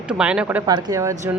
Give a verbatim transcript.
একটু বায়না করে পার্কে যাওয়ার জন্য।